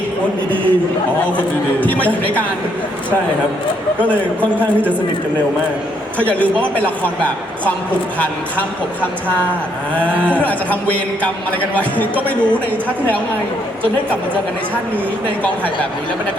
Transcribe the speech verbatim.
คนดีๆอ๋อคนดีๆที่มาอยู่ด้วยกันใช่ครับก็เลยค่อนข้างที่จะสนิทกันเร็วมากเธออย่าลืมว่ามันเป็นละครแบบความผูกพันข้ามภพข้ามชาติพวกเธออาจจะทำเวรกรรมอะไรกันไว้ก็ไม่รู้ในชาติที่แล้วไงจนได้กลับมาเจอกันในชาตินี้ในกองถ่ายแบบนี้แล้วบรรยากาศ